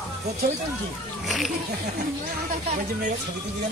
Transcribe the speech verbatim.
저 저기 던지. 왠지 내가 저기 던지가